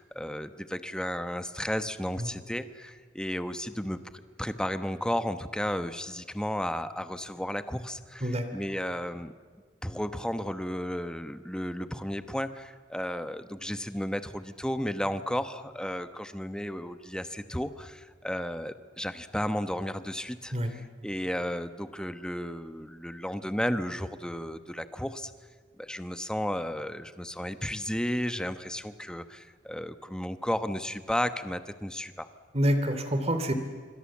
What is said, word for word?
heu, d'évacuer un stress, une anxiété et aussi de me pré préparer mon corps, en tout cas, heu, physiquement à à recevoir la course. D'acc Mais, hem, pour reprendre le le le premier point, heu, donc j'essaie de me mettre au lit tôt, mais là encore, heu, quand je me mets au lit assez tôt, heu, j'arrive pas à m'endormir de suite Ouais. et heu, donc heu, le le lendemain, le jour de de la course, bah, je me sens, heu, je me sens épuisé, j'ai l'impression que, heu, que mon corps ne suit pas, que ma tête ne suit pas. D'accord, je comprends que c'est